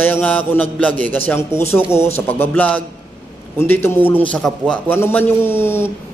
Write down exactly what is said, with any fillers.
Kaya nga ako nag-vlog eh, kasi ang puso ko sa pagbablog, kundi tumulong sa kapwa. Kung ano man yung